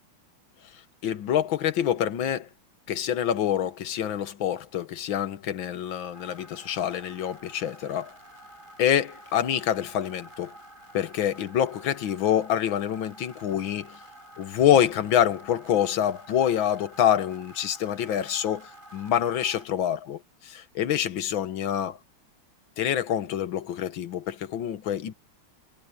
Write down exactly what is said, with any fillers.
Il blocco creativo per me, che sia nel lavoro, che sia nello sport, che sia anche nel nella vita sociale, negli hobby, eccetera, è amica del fallimento, perché il blocco creativo arriva nel momento in cui vuoi cambiare un qualcosa, vuoi adottare un sistema diverso, ma non riesci a trovarlo. E invece bisogna tenere conto del blocco creativo, perché comunque i